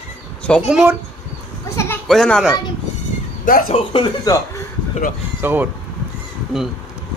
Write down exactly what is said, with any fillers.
Sokumut. Pwede na rin. Dahil sokumut ito. Sokumut. Hmm.